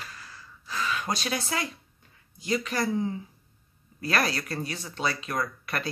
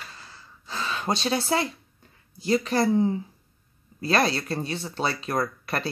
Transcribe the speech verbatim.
what should I say? You can, yeah, you can use it like you're cutting